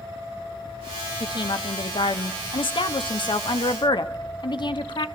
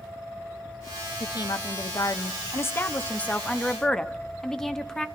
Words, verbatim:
He came up into the garden and established himself under a burdock and began to practice